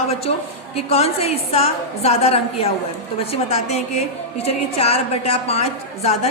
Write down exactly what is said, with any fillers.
बच्चों कि कौन से हिस्सा ज्यादा रंग किया हुआ है। तो बच्चे बताते हैं कि टीचर ये चार बटा पाँच ज्यादा